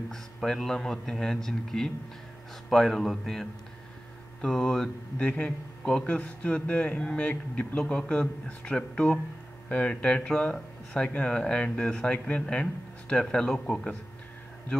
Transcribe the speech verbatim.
Spirillum होते हैं जिनकी स्पाइरल होती हैं। तो देखें कॉकस जो होते हैं इनमें एक diplococcus, strepto, tetra and साइक्रिन and Staphylococcus जो